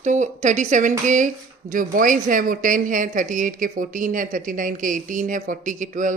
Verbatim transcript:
तो सैंतीस के जो बॉयज़ हैं वो टेन है, अड़तीस के फोर्टीन है, उनतालीस के एटीन है, चालीस के ट्वेल्व